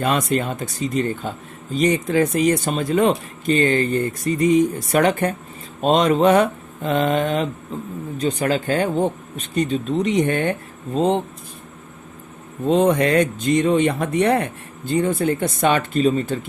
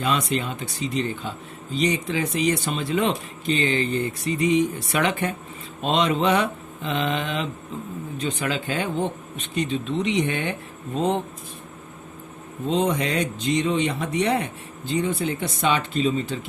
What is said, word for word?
यहाँ से यहाँ तक सीधी रेखा, ये एक तरह से ये समझ लो कि ये एक सीधी सड़क है, और वह जो सड़क है वो उसकी जो दूरी है वो वो है जीरो, यहाँ दिया है जीरो से लेकर साठ किलोमीटर की